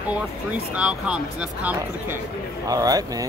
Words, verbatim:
or Freestyle Comics, and that's comic with a K. All right, man.